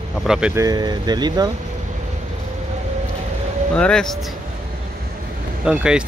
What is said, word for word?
aproape de, de Lidl. În rest, încă este